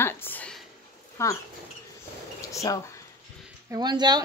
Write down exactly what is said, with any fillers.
Nuts. Huh. So, everyone's out.